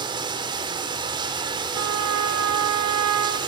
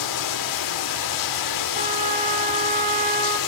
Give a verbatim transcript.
(no speech)